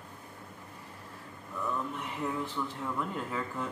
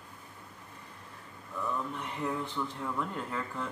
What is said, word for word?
Uh, my hair is so terrible. I need a haircut.